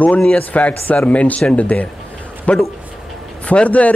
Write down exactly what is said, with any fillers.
erroneous facts are mentioned there. But further